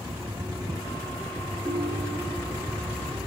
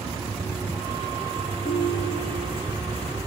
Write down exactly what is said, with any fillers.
(no speech)